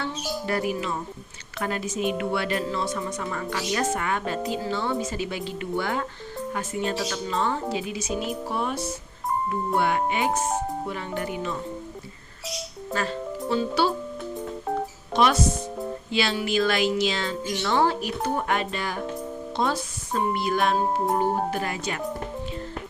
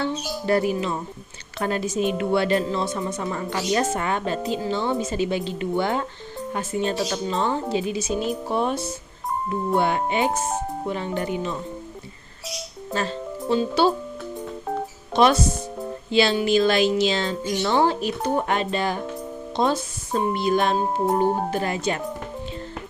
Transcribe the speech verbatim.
dari nol. Karena di sini dua dan nol sama-sama angka biasa, berarti nol bisa dibagi dua, hasilnya tetap nol. Jadi di sini cos dua x kurang dari nol. Nah, untuk cos yang nilainya nol itu ada cos sembilan puluh derajat.